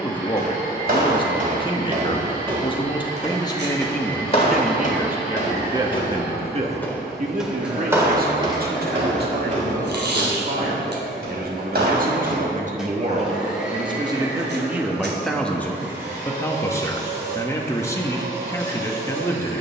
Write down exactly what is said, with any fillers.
Of Rome, known as the Kingmaker, was the most famous man in England for many years after the death of Henry the Fifth. He lived in greatness in two towers overlooking the River Spire. It is one of the handsomest buildings in the world and is visited every year by thousands of people. But Alcocer, an after a siege, captured it and lived in it.